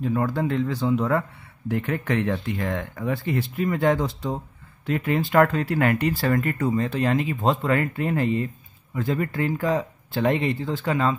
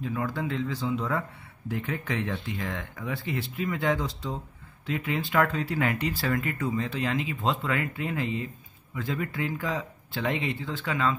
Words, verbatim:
जो northern railway zone द्वारा देखरेख करी जाती है। अगर इसकी हिस्ट्री में जाए दोस्तों तो ये ट्रेन स्टार्ट हुई थी नाइनटीन सेवेंटी टू में, तो यानी कि बहुत पुरानी ट्रेन है ये। और जब ये ट्रेन का चलाई गई थी तो इसका नाम